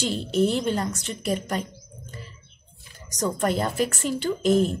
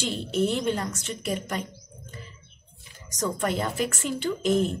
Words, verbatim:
T, A belongs to kerpi. So phi of x into A